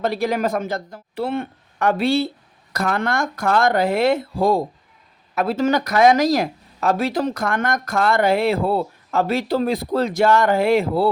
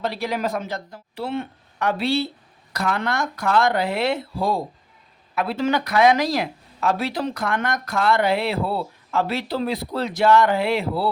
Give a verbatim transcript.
Example के लिए मैं समझाता हूँ। तुम अभी खाना खा रहे हो, अभी तुमने खाया नहीं है, अभी तुम खाना खा रहे हो, अभी तुम स्कूल जा रहे हो।